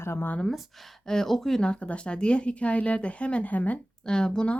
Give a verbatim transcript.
kahramanımız. E, okuyun arkadaşlar. Diğer hikayelerde hemen hemen e, buna